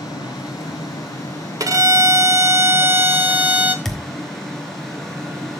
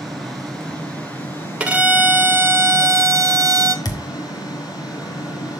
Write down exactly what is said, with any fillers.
(no speech)